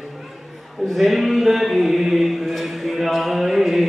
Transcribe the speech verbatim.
जिंदगी किराए